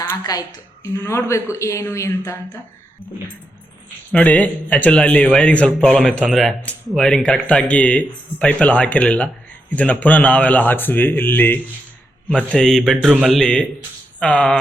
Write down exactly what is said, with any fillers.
ಸಾಕಾಯ್ತು. ಇನ್ನು ನೋಡಬೇಕು ಏನು ಎಂತ ಅಂತ. ನೋಡಿ, ಆ್ಯಕ್ಚುಲಿ ಅಲ್ಲಿ ವೈರಿಂಗ್ ಸ್ವಲ್ಪ ಪ್ರಾಬ್ಲಮ್ ಇತ್ತು. ಅಂದರೆ ವೈರಿಂಗ್ ಕರೆಕ್ಟಾಗಿ ಪೈಪೆಲ್ಲ ಹಾಕಿರಲಿಲ್ಲ. ಇದನ್ನು ಪುನಃ ನಾವೆಲ್ಲ ಹಾಕ್ಸಿದ್ವಿ ಇಲ್ಲಿ. ಮತ್ತು ಈ ಬೆಡ್ರೂಮಲ್ಲಿ